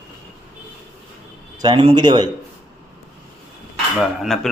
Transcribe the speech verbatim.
ચાણી મૂકી દેવાય બસ અને